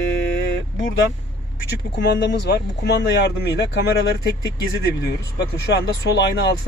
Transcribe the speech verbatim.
Ee, buradan küçük bir kumandamız var. Bu kumanda yardımıyla kameraları tek tek gezebiliyoruz. Bakın şu anda sol ayna altında